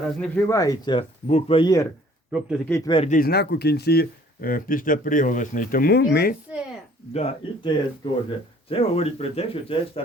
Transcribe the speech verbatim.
Зараз не вживається буква «Єр», тобто такий твердий знак у кінці е, після приголосної. Тому і ми... Да, і те теж. Це говорить про те, що це